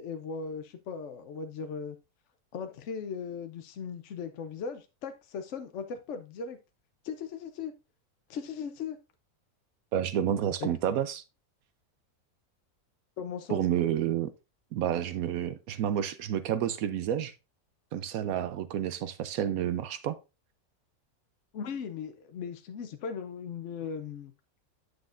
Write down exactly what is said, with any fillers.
elle voit, je sais pas, on va dire, euh, un trait euh, de similitude avec ton visage, tac, ça sonne Interpol, direct. Ti, ti, ti, ti, ti. Ti, ti, ti, ti. Bah, je demanderais à ce qu'on me Et tabasse comment ça? pour me, bah, je me, je m'amoche, je me cabosse le visage. Comme ça, la reconnaissance faciale ne marche pas. Oui, mais, mais je te dis, c'est pas une, une, euh,